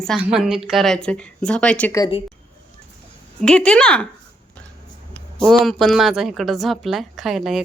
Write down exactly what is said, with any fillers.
सामान नीट करायचं. झोपायचे कधी घेते ना. ओम पण माझा इकडं झोपलाय खायला.